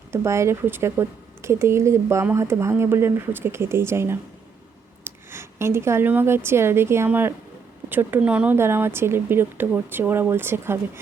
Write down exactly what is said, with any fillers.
তো বাইরে ফুচকা খেতে গেলে বাম হাতে ভাঙে বলে আমি ফুচকা খেতেই চাই না। এদিকে আলু মাখাচ্ছি আর এদিকে আমার ছোট্ট ননদ আর আমার ছেলে বিরক্ত করছে, ওরা বলছে খাবে।